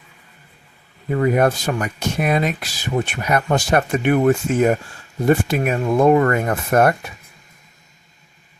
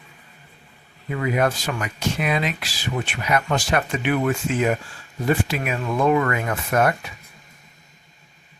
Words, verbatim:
Here we have some mechanics, which ha must have to do with the uh, lifting and lowering effect.